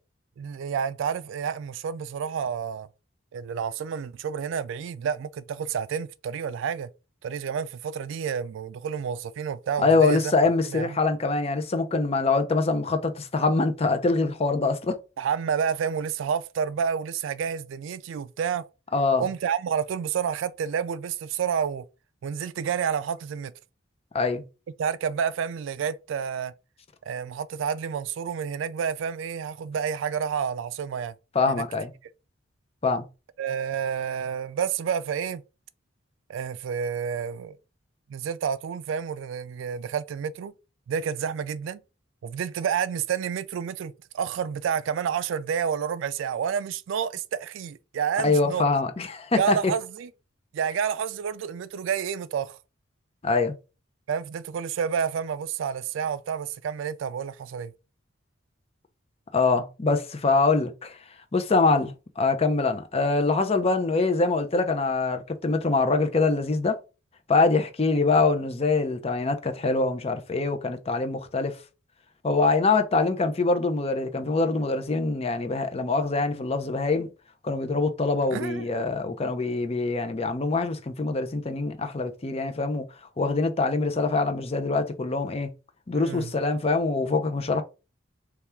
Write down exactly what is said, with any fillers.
يعني انت عارف يعني المشوار بصراحة، العاصمة من شبرا هنا بعيد، لا ممكن تاخد ساعتين في الطريق ولا حاجة. الطريق كمان في الفترة دي دخول الموظفين وبتاع ايوه، والدنيا لسه زحمة قايم من السرير وكده. حالا كمان يعني، لسه ممكن ما لو انت مثلا مخطط تستحمى انت هتلغي الحوار ده اصلا. حمى بقى فاهم، ولسه هفطر بقى ولسه هجهز دنيتي وبتاع. اه. قمت يا عم على طول بسرعة، خدت اللاب ولبست بسرعة و... ونزلت جاري على محطة المترو. ايوه. كنت هركب بقى فاهم لغاية آه، آه، محطة عدلي منصور، ومن هناك بقى فاهم ايه هاخد بقى أي حاجة رايحة على العاصمة يعني. هناك فاهمك. ايوه. كتير. فاهم. آه بس بقى فايه، آه ف... نزلت على طول فاهم، ودخلت المترو. ده كانت زحمة جدا، وفضلت بقى قاعد مستني المترو. المترو بتتأخر بتاع كمان عشر دقايق ولا ربع ساعة، وأنا مش ناقص تأخير يعني، أنا مش ايوه ناقص. فاهمك. جه على ايوه. حظي، يعني جه على حظي برضو المترو جاي إيه متأخر. ايوه. فاهم، فضلت كل شوية بقى فاهم أبص على الساعة وبتاع. بس كمل أنت، هبقول لك حصل إيه. اه بس فاقول لك، بص يا معلم اكمل انا. آه اللي حصل بقى انه ايه، زي ما قلت لك انا ركبت المترو مع الراجل كده اللذيذ ده، فقعد يحكي لي بقى وانه ازاي التمانينات كانت حلوه ومش عارف ايه، وكان التعليم مختلف. هو اي نعم التعليم كان فيه برضو المدرس، كان فيه برضو مدرسين يعني بها... لا مؤاخذه يعني في اللفظ بهايم، كانوا بيضربوا الطلبه وبي آه، وكانوا بي... بي... يعني بيعاملوهم وحش. بس كان فيه مدرسين تانيين احلى بكتير يعني فاهم، و- واخدين التعليم رساله فعلا، مش زي دلوقتي كلهم ايه، دروس امم والسلام فاهم، وفوقك من الشرح